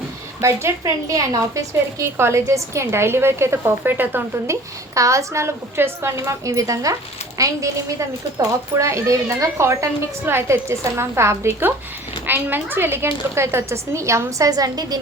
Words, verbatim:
Budget friendly and office వేర్కి, కాలేజెస్కి and daily వేర్కి అయితే పర్ఫెక్ట్ అయితే ఉంటుంది. కావాల్సిన వాళ్ళు బుక్ చేసుకోండి మ్యామ్ ఈ విధంగా. అండ్ దీని మీద మీకు టాప్ కూడా ఇదే విధంగా కాటన్ మిక్స్లో అయితే వచ్చేసాను మ్యామ్ ఫ్యాబ్రిక్. అండ్ మంచి ఎలిగెంట్ లుక్ అయితే వచ్చేస్తుంది. ఎం సైజ్ అండి. దీని